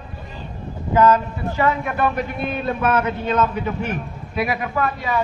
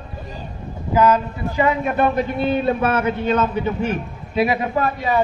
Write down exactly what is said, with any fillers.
Kan sensyang gadong kajungi lembah kajungi lam kajupi. Tengah kerpat dia